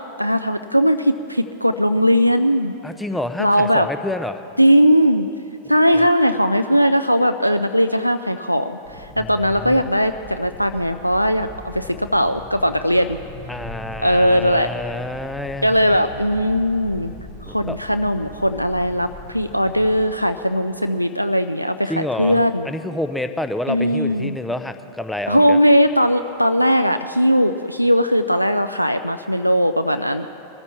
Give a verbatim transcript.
แต่มันก็ไม่ได้ผิดกฎโรงเรียนอ้าวจริงเหรอห้ามขายของให้เพื่อนเหรอจริงใช่ห้ามขายของให้เพื่อนแล้วเขาแบบเออนักเรียนจะห้ามขายของแต่ตอนนั้นเราก็อยากได้อยากได้ตังค์ไงเพราะว่าอยากไปซื้อกระเป๋ากระเป๋านักเรียนอ่าก็เลยแบบคนขนมคนอะไรรับพรีออเดอร์ขายขนมแซนด์วิชอะไรอย่างเงี้ยจริงเหรออันนี้คือโฮมเมดป่ะหรือว่าเราไปหิ้วที่นึงแล้วหักกำไรเอาโฮมเมดตอนตอนแรกอะหิ้วหิ้วก็คือตอนแรกเราขายมาร์ชเมลโล่ประมาณนั้น